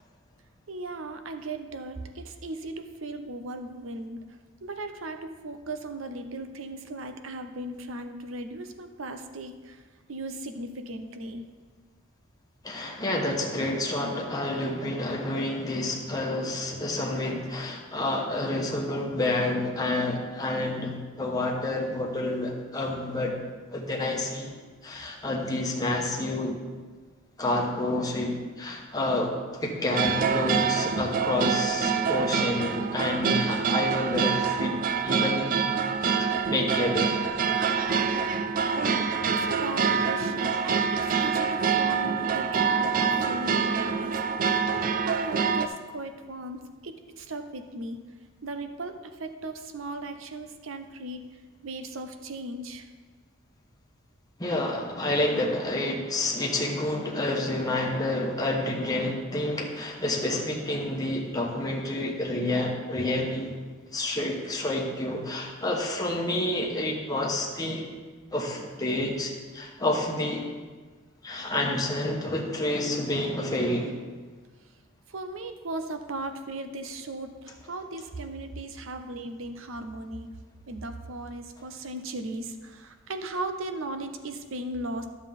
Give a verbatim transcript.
Yeah, I get that. It's easy to feel overwhelmed, but I try to focus on the little things like I have been trying to reduce my plastic use significantly. Yeah, that's a great start. Uh, you've been uh, doing this uh, s- some with uh, a reusable bag and, and a water bottle, um, but then I see uh, these massive cargoes with uh, cargoes across ocean, and I wonder if it even make a day. That's a valid question, and it's easy to fall into the trap of feeling powerless. I read this quote once, it, it stuck with me. The ripple effect of small actions can create waves of change. Yeah, I like that. It's it's a good uh, reminder. Uh, did anything specific in the documentary rea- really strike, strike you? Uh, from me, it was the uh, footage of the ancient trees being failed. For me, it was a part where they showed how these communities have lived in harmony with the forest for centuries and how their knowledge is being lost